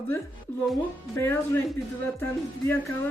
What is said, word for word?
Lavabo beyaz renkliydi zaten diğer kanallar